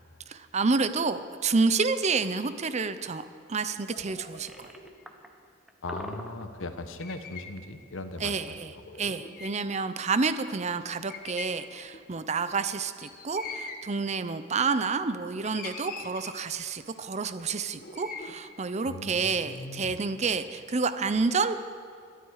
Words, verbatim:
아무래도 중심지에 있는 호텔을 정하시는 게 제일 좋으실 거예요. 아 그 약간 시내 중심지 이런 데 말씀하시는 예예. 거군요. 예. 왜냐면 밤에도 그냥 가볍게 뭐 나가실 수도 있고 동네 뭐 바나 뭐 이런 데도 걸어서 가실 수 있고 걸어서 오실 수 있고 뭐 요렇게 음. 되는 게 그리고 안전